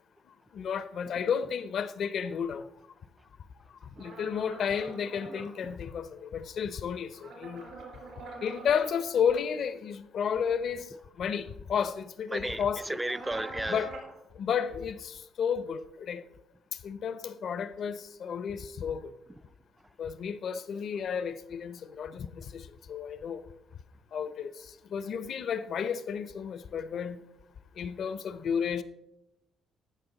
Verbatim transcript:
Not much. I don't think much they can do now. Little more time they can think and think of something. But still, Sony is Sony. In terms of Sony, the problem is money, cost. It's been very Money is a costly, very problem. Yeah. but but it's so good. Like in terms of product wise, Sony is so good. Because me personally, I have experience of not just PlayStation, so I know how it is. Because you feel like why you're spending so much, but when in terms of duration